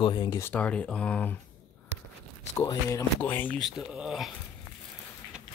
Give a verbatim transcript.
Go ahead and get started. Um, let's go ahead. I'm gonna go ahead and use the uh,